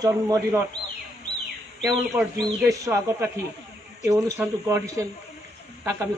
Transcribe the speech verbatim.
জন্মদিনত তেওঁলোকৰ যি উদ্দেশ্য আগত ৰাখি এই অনুষ্ঠানটো গঢ় দিছিল তাক আমি